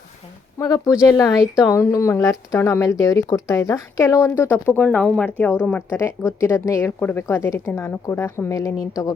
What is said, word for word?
ಮಗ ಪೂಜೆ ಎಲ್ಲ ಆಯಿತು. ಅವನು ಮಂಗಳಾರತಿ ತೊಗೊಂಡು ಆಮೇಲೆ ದೇವ್ರಿಗೆ ಕೊಡ್ತಾಯಿದ್ದ. ಕೆಲವೊಂದು ತಪ್ಪುಗಳು ನಾವು ಮಾಡ್ತೀವಿ, ಅವರು ಮಾಡ್ತಾರೆ. ಗೊತ್ತಿರೋದನ್ನೇ ಹೇಳ್ಕೊಡ್ಬೇಕು. ಅದೇ ರೀತಿ ನಾನು ಕೂಡ ಆಮೇಲೆ ನೀನು ತಗೋ